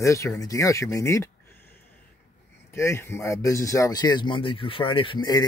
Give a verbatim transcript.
this or anything else you may need. Okay, my business hours here is Monday through Friday from eight